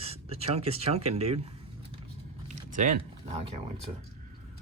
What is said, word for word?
The chunk is chunking, dude. It's in. I can't wait to